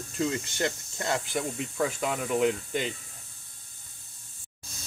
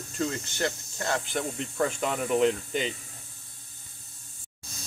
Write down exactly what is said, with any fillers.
to accept caps that will be pressed on at a later date.